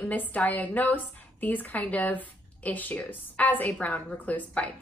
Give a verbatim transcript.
misdiagnose these kind of issues as a brown recluse bite.